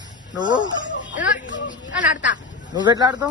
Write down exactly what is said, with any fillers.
నువ్వు నువ్వెట్లా ఆడతావు?